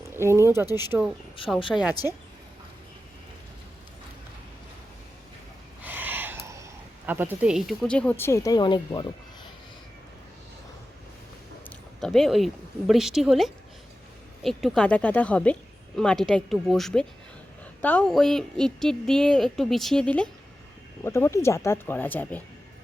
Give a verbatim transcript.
এই নিয়েও যথেষ্ট সংশয় আছে। আপাতত এইটুকু যে হচ্ছে এটাই অনেক বড়। তবে ওই বৃষ্টি হলে একটু কাদা কাদা হবে, মাটিটা একটু বসবে, তাও ওই ইট টিট দিয়ে একটু বিছিয়ে দিলে মোটামুটি যাতায়াত করা যাবে।